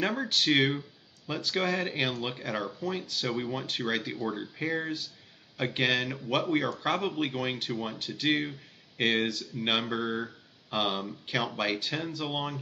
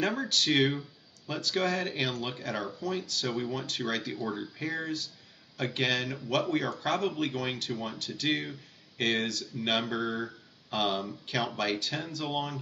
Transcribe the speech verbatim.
Number two, let's go ahead and look at our points. So we want to write the ordered pairs. Again, what we are probably going to want to do is number um, count by tens along